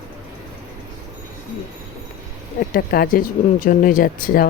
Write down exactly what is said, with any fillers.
একটা কাজের জন্য যাচ্ছে যাওয়া